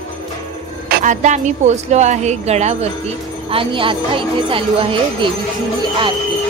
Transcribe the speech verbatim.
आता आम्ही पोहोचलो आहे गडावरती आणि आता इथे चालू आहे देवीची आरती।